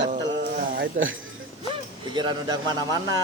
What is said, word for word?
Oh, nah, itu pikiran udah kemana-mana.